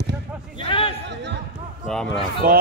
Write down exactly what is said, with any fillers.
Yes! Well, I'm